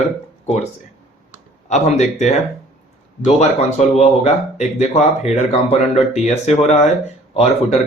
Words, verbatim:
Core से। अब हम देखते हैं दो बार कंसोल हुआ होगा, एक देखो आप हेडर कंपोनेंट डॉट टीएस से हो रहा है और फुटर